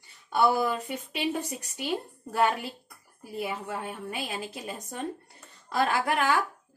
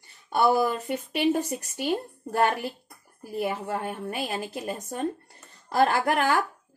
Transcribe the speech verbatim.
और fifteen to sixteen garlic लिया हुआ है हमने, यानी कि लहसुन। और अगर आप